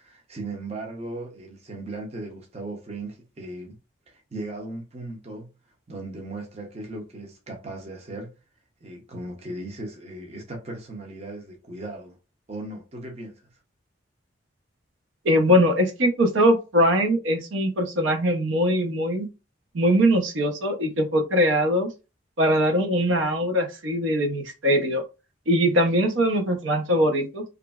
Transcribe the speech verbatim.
Sin embargo, el semblante de Gustavo Fring eh, llega a un punto donde muestra qué es lo que es capaz de hacer, eh, como que dices, eh, esta personalidad es de cuidado, ¿o no? ¿Tú qué piensas? Eh, bueno, es que Gustavo Fring es un personaje muy, muy, muy minucioso y que fue creado para dar un- una aura así de, de misterio. Y también es uno de mis personajes favoritos